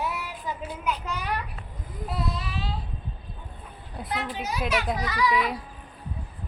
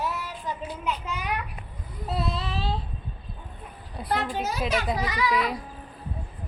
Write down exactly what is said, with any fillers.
पकडून दाखवा. अशी मुली खेळत आहे तिथे.